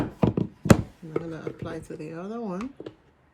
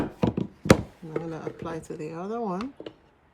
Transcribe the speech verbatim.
I'm going to apply to the other one.